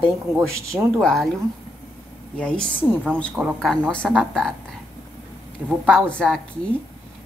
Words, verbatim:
Bem com gostinho do alho. E aí sim, vamos colocar a nossa batata. Eu vou pausar aqui